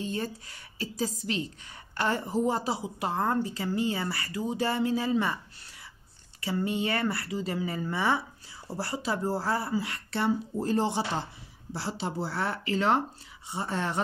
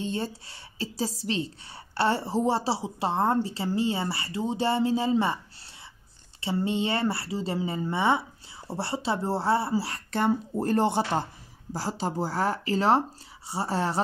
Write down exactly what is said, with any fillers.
عملية التسبيك. هو طهو الطعام بكمية محدودة من الماء، كمية محدودة من الماء، وبحطها بوعاء محكم وإله غطا، بحطها بوعاء إله غطا.